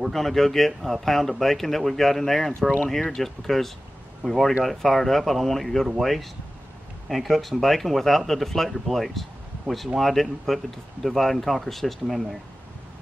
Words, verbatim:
We're going to go get a pound of bacon that we've got in there and throw in here just because we've already got it fired up. I don't want it to go to waste. And cook some bacon without the deflector plates, which is why I didn't put the divide and conquer system in there.